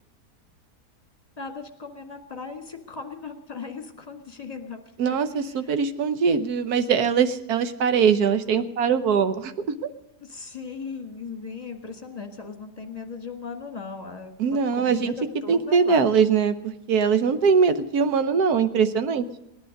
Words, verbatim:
Nada de comer na praia e se come na praia escondida, porque Nossa, é super escondido, mas elas elas farejam, elas têm um faro bom. sim, sim, é impressionante. Elas não têm medo de humano, não. A co- Não, a gente comida, aqui tem que tudo é ter delas, mato. né, porque elas não têm medo de humano não, é impressionante.